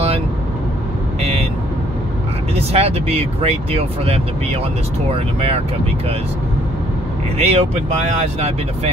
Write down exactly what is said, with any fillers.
And this had to be a great deal for them to be on this tour in America, because they opened my eyes, and I've been a fan.